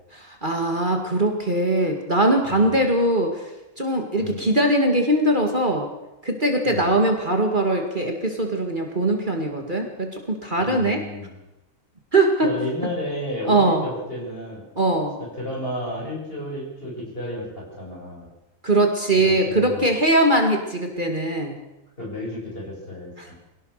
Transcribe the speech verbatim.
아 그렇게. 나는 반대로 좀 이렇게 음. 기다리는 게 힘들어서 그때그때 음. 나오면 바로바로 이렇게 에피소드를 그냥 보는 편이거든. 그래서 쪼끔 다르네? 음. 저 옛날에 오티티 봤을 어. 때는 진짜 어. 드라마 일 주, 일 주 이렇게 기다리면서 봤잖아. 그렇지. 그렇게 그래가지고 해야만 했지 그때는. 그걸 매주 기다렸어야지.